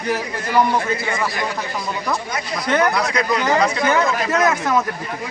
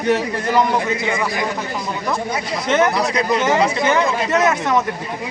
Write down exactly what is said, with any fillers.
যে ওই যে লম্বা করেছিল রাস্তা সম্ভবত সে তেড়ে আসছে আমাদের দিকে।